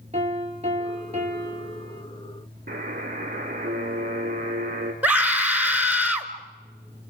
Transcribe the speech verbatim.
(no speech)